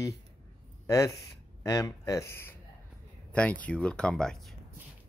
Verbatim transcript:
S M S. Thank you. We'll come back.